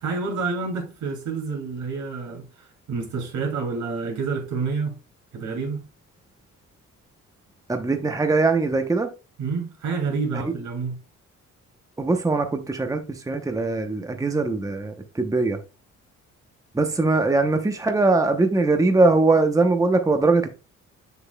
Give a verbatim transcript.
هاي برضه هيبقى عندك في سيلز اللي هي المستشفيات او الاجهزه الالكترونيه، كانت غريبه. قابلتني حاجه يعني زي كده. امم حاجه غريبه في العموم. بص، هو انا كنت شغال في صيانه الأ- الاجهزه ال- الطبيه. بس ما يعني ما فيش حاجه قابلتني غريبه. هو زي ما بقول لك، هو درجه